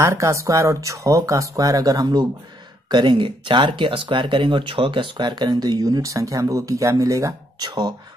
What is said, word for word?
चार का स्क्वायर और छह का स्क्वायर अगर हम लोग करेंगे, चार के स्क्वायर करेंगे और छह के स्क्वायर करेंगे तो यूनिट संख्या हम लोगों की क्या मिलेगा, छह।